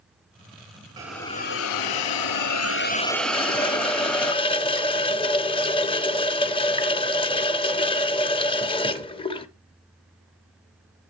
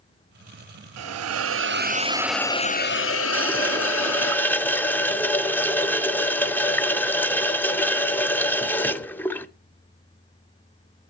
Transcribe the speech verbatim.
(no speech)